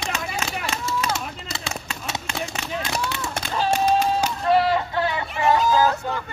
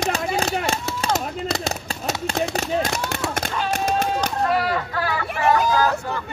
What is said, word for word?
आगे ना जा आगे ना जा